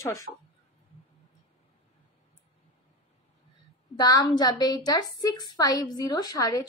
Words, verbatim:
ছশো। দাম যাবে এটার সিক্স ফাইভ জিরো, সাড়ে